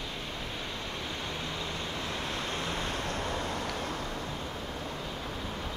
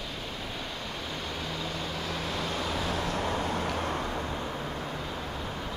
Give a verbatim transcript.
(no speech)